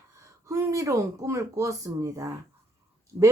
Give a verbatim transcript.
흥미로운 꿈을 꾸었습니다.